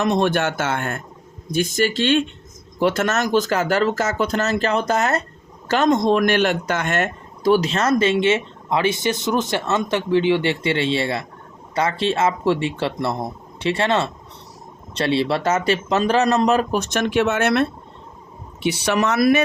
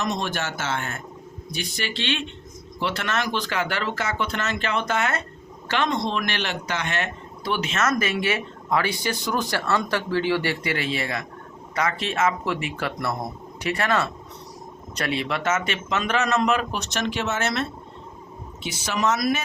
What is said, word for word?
कम हो जाता है, जिससे कि क्वथनांक उसका द्रव का क्वथनांक क्या होता है, कम होने लगता है। तो ध्यान देंगे और इससे शुरू से अंत तक वीडियो देखते रहिएगा ताकि आपको दिक्कत ना हो, ठीक है ना। चलिए बताते पंद्रह नंबर क्वेश्चन के बारे में कि सामान्य